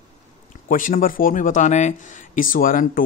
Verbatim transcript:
question number four में बताना है इस स्वरण टोटल